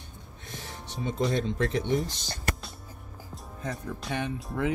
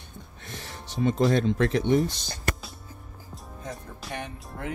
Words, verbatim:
So I'm gonna go ahead and break it loose. Have your pan ready.